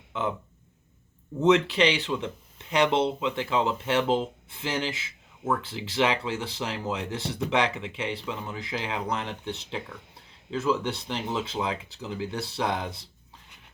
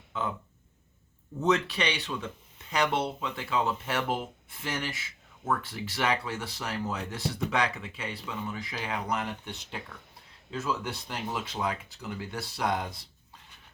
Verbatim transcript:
a wood case with a pebble, what they call a pebble finish, works exactly the same way. This is the back of the case, but I'm going to show you how to line up this sticker. Here's what this thing looks like. It's going to be this size.